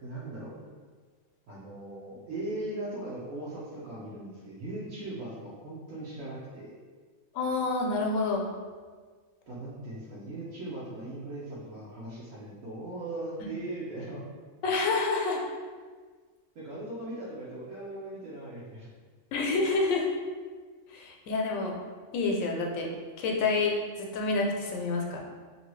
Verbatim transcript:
なんだろう。あの、映画とかの考察とかは見るんですけど、YouTuber とか本当に知らなくて、ああ、なるほど。だ、なんていうんですかね、YouTuber とかインフルエンサーとかの話されると、おー、へえー、みたいな。なんかあの動画見たとか言うと、いやー、見てない、みたいな。いや、でも、いいですよ。だって、携帯ずっと見なくて済みますから。